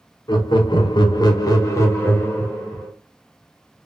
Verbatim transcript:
(no speech)